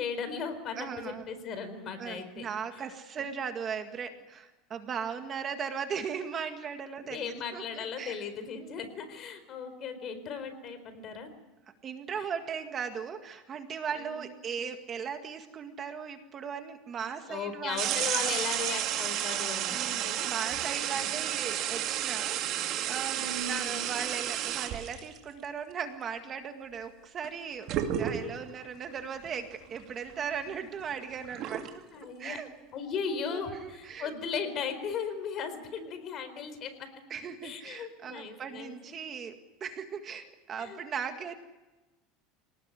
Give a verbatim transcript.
చేయడంలో పనప్ప ఆహాహా! చెప్పేసారనమాట ఆ! అయితే. నాకస్సలు రాదు. ఎవరే ఆహ్, బాగున్నారా తర్వాత ఏం మాట్లాడాలో ఏం తెలీదు. మాట్లాడాలో తెలీదు నిజంగా. ఓకే. ఓకే. ఇంట్రోవర్ట్ టైప్ అంటారా? అ ఇంట్రోవర్ట్ ఏం కాదు. అంటే వాళ్ళు హ్మ్. ఏ ఎలా తీసుకుంటారో ఇప్పుడు అని మా సైడ్ ఓకే. వాళ్ళే అవతల వాళ్ళు ఎలా రియాక్ట్ అవుతారు అని హ్మ్. అంతేనా? మా సైడ్ వాళ్ళే వచ్చినా ఆహ్, నా హ్మ్. వాళ్ళెలా వాళ్ళెలా తీసుకుంటారో అని నాకు మాట్లాడడం కూడా ఒకసారి ఆహ్, ఎలా ఉన్నారన్న తర్వాత ఎక్ ఎప్పుడెళ్తారు అన్నట్టు అడిగానన్నమాట. అయ్యో! అయ్యయ్యో! వద్దులెండి అయితే మీ హస్బెండ్‌కి హ్యాండిల్ చేయమనండి. నైస్. నైస్. అప్పటినుంచి అప్పుడు నాకే